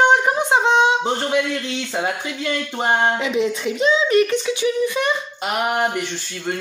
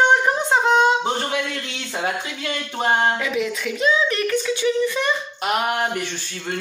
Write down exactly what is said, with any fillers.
Comment ça va? Bonjour Valérie, ça va très bien et toi? Eh ben très bien, mais qu'est-ce que tu es venue faire? Ah, mais je suis venue